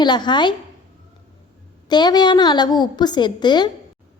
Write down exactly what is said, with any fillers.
மிளகாய், தேவையான அளவு உப்பு சேர்த்து